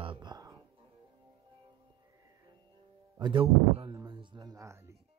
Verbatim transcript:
أدور المنزل العالي